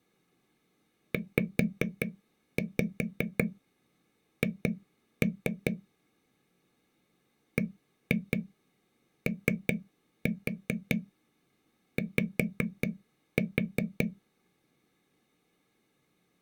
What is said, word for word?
(no speech)